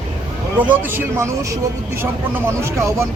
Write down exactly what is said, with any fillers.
প্রগতিশীল মানুষ, শুভবুদ্ধি সম্পন্ন মানুষকে আহ্বান